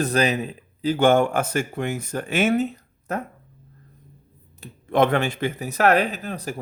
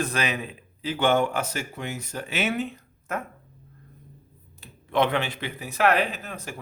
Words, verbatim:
N igual a sequência N, tá? Que obviamente pertence a R, né? Uma sequência